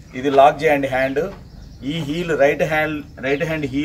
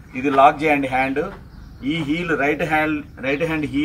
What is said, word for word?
ఇది లాక్ చేయండి హ్యాండ్. ఈ heal right hand right hand heal